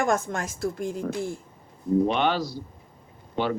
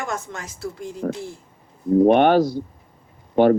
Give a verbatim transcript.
was my stupidity. Was for